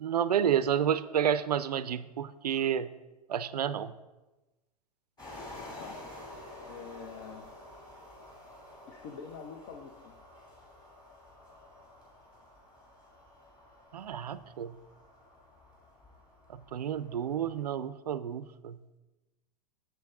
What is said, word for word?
Não, beleza. Eu vou pegar acho que mais uma dica porque acho que não é não. Estudei na luta luta. Caraca. Apanhador na lufa lufa.